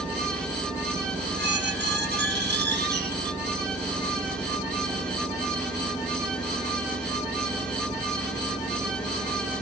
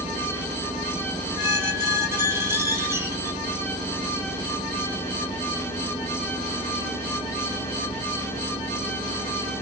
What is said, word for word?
(no speech)